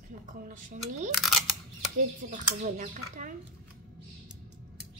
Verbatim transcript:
המקום השני, וזה בכוונה קטן.